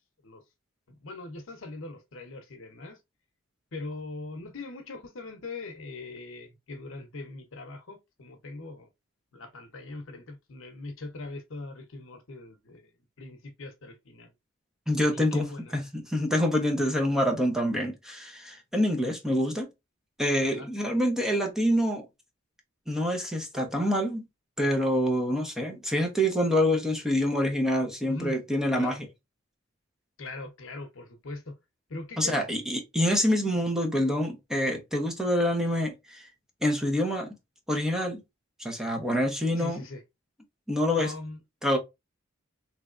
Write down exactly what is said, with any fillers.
los, bueno, ya están saliendo los trailers y demás, pero no tiene mucho justamente eh, que durante mi trabajo, pues como tengo la pantalla enfrente, pues me, me eché otra vez todo Ricky Morty desde el principio hasta el final. Yo Y tengo, bien buena. tengo pendiente de hacer un maratón también. En inglés me gusta. Eh, Ajá. realmente el latino no es que está tan mal, pero no sé. Fíjate que cuando algo está en su idioma original siempre Mm, tiene la claro, magia. claro, claro, por supuesto. Pero ¿qué O sea, crees? y, y- y en ese mismo mundo, y perdón, eh, ¿te gusta ver el anime en su idioma original? O sea, sea poner Sí, sí, chino, sí. no lo ves. Um, Tradu-